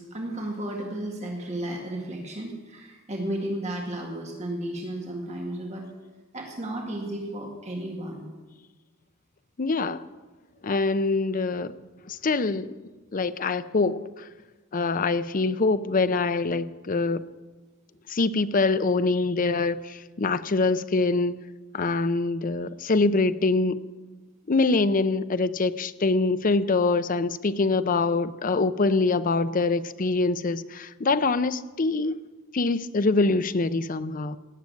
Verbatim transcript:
Uncomfortable self reflection, admitting that love was conditional sometimes, but that's not easy for anyone. Yeah, and uh, still, like I hope, uh, I feel hope when I like uh, see people owning their natural skin and uh, celebrating melanin, rejecting filters, and speaking about uh, openly about their experiences. That honesty feels revolutionary somehow.